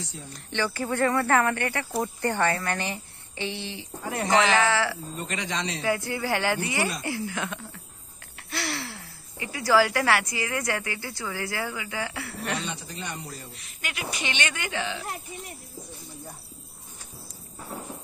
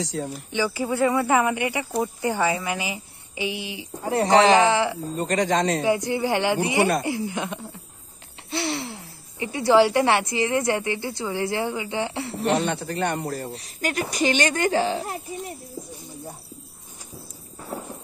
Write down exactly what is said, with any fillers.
লক্ষ্মী পুজোর মধ্যে আমাদের এটা করতে হয়, মানে এই কলা লোকেরা জানে ভেলা দিয়ে একটু জলটা নাচিয়ে দে যাতে একটু চলে যাক, ওটা জল নাচাতে গেলে আমি মরে যাবো, একটু ঠেলে দে না।